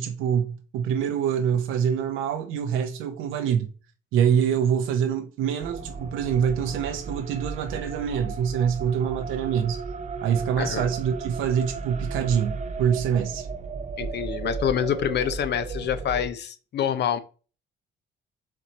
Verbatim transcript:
tipo, o primeiro ano eu fazer normal e o resto eu convalido. E aí eu vou fazendo menos, tipo, por exemplo, vai ter um semestre que eu vou ter duas matérias a menos, um semestre que eu vou ter uma matéria a menos. Aí fica mais fácil do que fazer, tipo, picadinho por semestre. Entendi, mas pelo menos o primeiro semestre já faz normal.